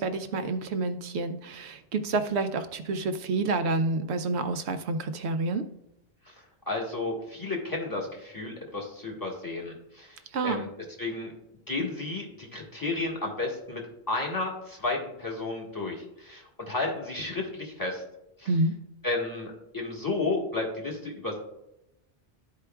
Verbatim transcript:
werde ich mal implementieren. Gibt es da vielleicht auch typische Fehler dann bei so einer Auswahl von Kriterien? Also viele kennen das Gefühl, etwas zu übersehen. Ähm, Ah, deswegen gehen Sie die Kriterien am besten mit einer, zwei Personen durch und halten sie schriftlich fest. mhm. Denn im So bleibt die Liste über